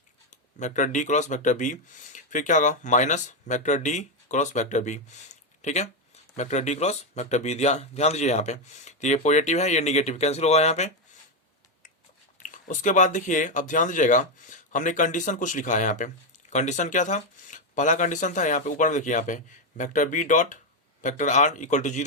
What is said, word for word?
Vector D cross vector B, फिर क्या होगा minus vector D cross vector B, ठीक है, vector D cross vector B. ध्यान ध्यान दीजिए यहाँ पे, तो ये पॉजिटिव है, ये निगेटिव कैंसिल होगा यहाँ पे। उसके बाद देखिए अब ध्यान दीजिएगा, हमने कंडीशन कुछ लिखा है यहाँ पे। कंडीशन क्या था, पहला कंडीशन था यहाँ पे ऊपर में देखिए, यहाँ पे vector B dot vector are equal to zero